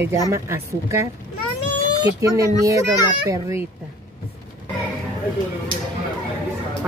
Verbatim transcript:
Se llama Azúcar, que tiene miedo la perrita.